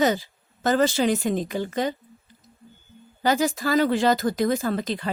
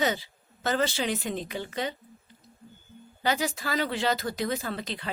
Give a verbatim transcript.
पर्वत श्रेणी से निकलकर राजस्थान और गुजरात होते हुए सांबा की घाटी